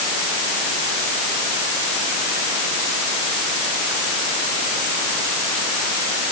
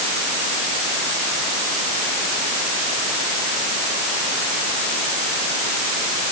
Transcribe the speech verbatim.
(no speech)